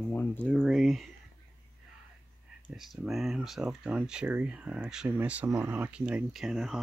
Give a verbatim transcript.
One Blu-ray. It's the man himself, Don Cherry. I actually met him on Hockey Night in Canada.